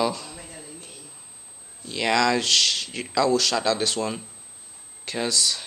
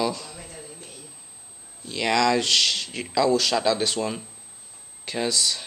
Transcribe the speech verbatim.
Yeah, I, sh I will shout out this one because